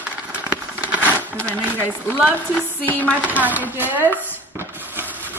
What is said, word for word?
because I know you guys love to see my packages.